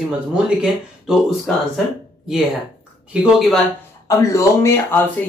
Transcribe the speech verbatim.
मजमून लिखें तो उसका आंसर ये है। ठीक होगी बात। अब लॉन्ग में आपसे